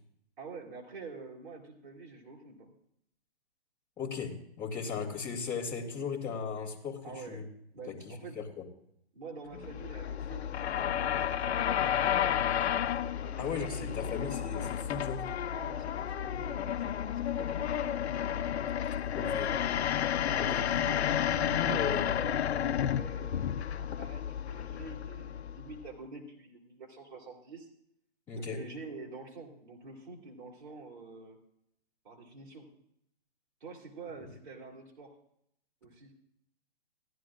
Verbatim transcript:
Ah ouais, mais après, euh, moi, toute ma vie, j'ai joué au foot, hein. Ok, ok, c'est un- c'est, c'est- ça a toujours été un, sport que Ah ouais. tu Bah, as t- en kiffé fait, faire, quoi. moi, dans ma famille, il y a un gros fan de foot. Ah ouais, genre, c'est, ta famille, c'est c'est foot, genre. Ouais, c'est grave foot. Mon père, il fait partie du P S G. Ok, ok. Du coup, euh, genre, mon père, euh, pareil, du P S G, il est limite abonné depuis mille neuf cent soixante-dix. Le Ok. P S G est dans le sang. Donc le foot est dans le sang euh, par définition. Toi, c'est quoi euh, si t'avais un autre sport aussi?